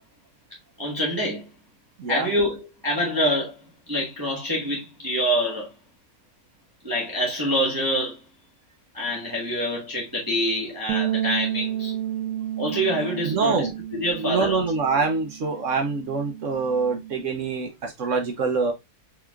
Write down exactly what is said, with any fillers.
on Sunday. Have Yeah. you ever uh, like cross check with your like astrologer, and have you ever checked the day, uh, the timings? Also, you have you dis- uh, No, discussed with your no, father no, no, also. no. I'm sure I'm don't uh, take any astrological. Uh,